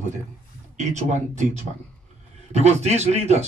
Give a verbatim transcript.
for them, each one teach one, because these leaders